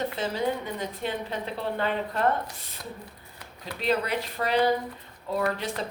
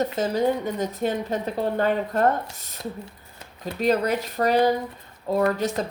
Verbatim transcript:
The Feminine in the ten Pentacle and Nine of Cups. Could be a rich friend or just a